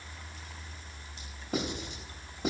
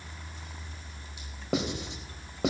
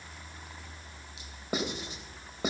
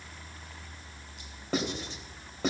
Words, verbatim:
(no speech)